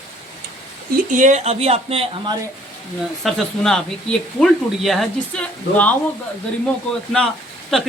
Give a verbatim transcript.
ये अभी आपने हमारे सर से सुना अभी कि एक पुल टूट गया है, जिससे गाँव गरीबों को इतना